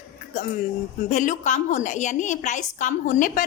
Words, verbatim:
value कम होने यानी price कम होने पर